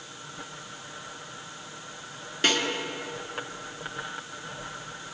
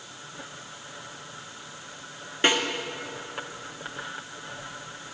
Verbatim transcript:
(no speech)